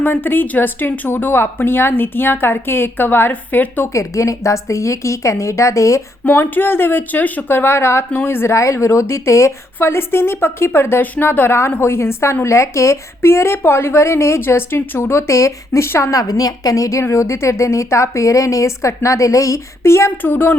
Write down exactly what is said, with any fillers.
ਮੰਤਰੀ Justin Trudeau ਆਪਣੀਆਂ ਨੀਤੀਆਂ ਕਰਕੇ ਇੱਕ ਵਾਰ ਫਿਰ ਤੋਂ ਘਿਰ ਗਏ ਨੇ। ਦੱਸ ਦਈਏ ਕਿ ਕੈਨੇਡਾ ਦੇ ਮੌਂਟਰੀਅਲ ਦੇ ਵਿੱਚ ਸ਼ੁੱਕਰਵਾਰ ਰਾਤ ਨੂੰ ਇਜ਼ਰਾਈਲ ਵਿਰੋਧੀ ਤੇ ਫਲਸਤੀਨੀ ਪੱਖੀ ਪ੍ਰਦਰਸ਼ਨਾਂ ਦੌਰਾਨ ਹੋਈ ਹਿੰਸਾ ਨੂੰ ਲੈ ਕੇ ਪੀਅਰੇ ਪੋਲੀਵਰੇ ਨੇ ਜਸਟਿਨ ਟਰੂਡੋ ਤੇ ਨਿਸ਼ਾਨਾ ਵਿੰਨਿਆ। ਕੈਨੇਡੀਅਨ ਵਿਰੋਧੀ ਧਿਰ ਦੇ ਨੇਤਾ ਪੀਅਰੇ ਨੇ ਇਸ ਘਟਨਾ ਦੇ ਲਈ ਪੀਐਮ ਟਰੂਡੋ